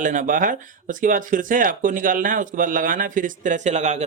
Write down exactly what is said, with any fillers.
लेना बाहर, उसके बाद फिर से आपको निकालना है, उसके बाद लगाना है, फिर इस तरह से लगा कर